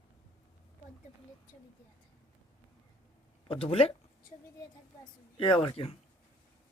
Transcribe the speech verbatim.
পদ্ম ফুলের ছবি দেয়া থাকে। পদ্ম ফুলের ছবি দেয়া থাকবে আসলে। এ আবার কি?